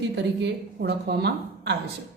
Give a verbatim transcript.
તરીકે ઓળખવામાં આવે છે।